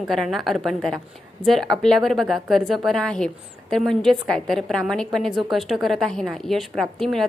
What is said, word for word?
शंकरांना अर्पण करा. जर आपल्यावर बघा कर्जपणा आहे तर म्हणजेच काय तर प्रामाणिकपणे जो कष्ट करत आहे ना, यश प्राप्ती मिळत